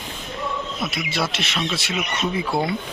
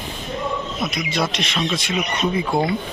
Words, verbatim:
অর্থাৎ যাত্রীর সংখ্যা ছিল খুবই কম।